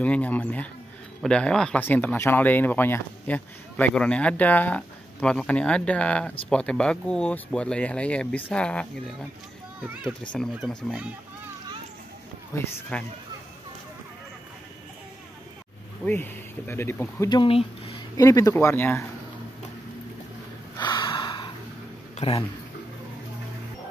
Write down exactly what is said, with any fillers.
nyaman ya. Udah ya kelas internasional deh ini pokoknya ya. Playgroundnya ada, tempat makannya ada, spotnya bagus, buat layah-layah bisa gitu kan. Itu Tristan sama itu masih main. Wih keren. Wih kita ada di penghujung nih. Ini pintu keluarnya. Keren.